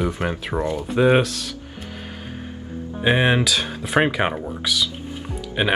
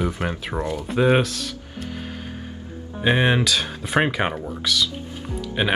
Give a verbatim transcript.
movement through all of this. And the frame counter works.